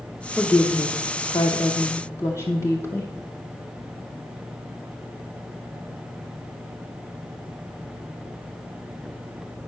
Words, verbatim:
Forgive me, cried Evans, blushing deeply.